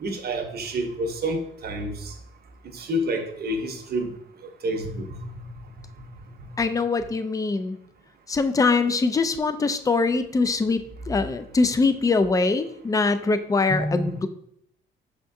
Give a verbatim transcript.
which I appreciate, but sometimes it feels like a history textbook. I know what you mean. Sometimes you just want a story to sweep uh, to sweep you away, not require a